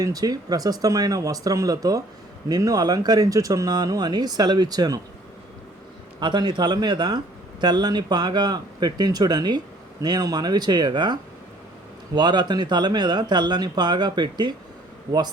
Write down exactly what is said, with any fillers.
నుంచి ప్రశస్తమైన వస్త్రములతో నిన్ను అలంకరించుచున్నాను అని సెలవిచ్చాను. అతని తల మీద తెల్లని పాగా పెట్టించుడని నేను మనవి చేయగా వారు అతని తల మీద తెల్లని పాగా పెట్టి వస్త్ర